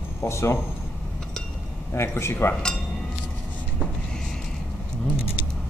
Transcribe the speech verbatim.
Posso? Eccoci qua. Mm.